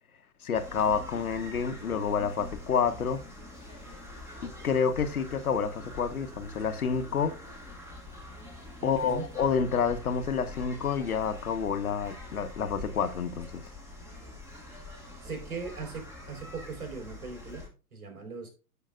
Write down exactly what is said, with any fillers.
Se acaba con Endgame, luego va la fase cuatro. Y creo que sí que acabó la fase cuatro y estamos en la cinco. O, o de entrada estamos en la cinco y ya acabó la, la, la fase cuatro entonces. Sé que hace, hace poco salió una película que se llama Los